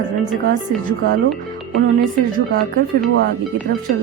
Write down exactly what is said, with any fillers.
husband से कहा सिर झुका लो, उन्होंने सिर झुकाकर फिर वो आगे की तरफ चल